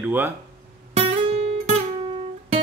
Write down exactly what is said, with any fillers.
dua